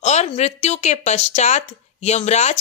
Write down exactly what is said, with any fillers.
और मृत्यु के पश्चात यमराज